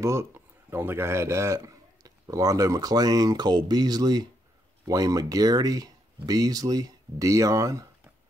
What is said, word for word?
book. Don't think I had that. Rolando McClain, Cole Beasley, Wayne McGarity, Beasley, Dion,